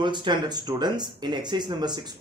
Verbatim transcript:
twelfth standard students, in exercise number six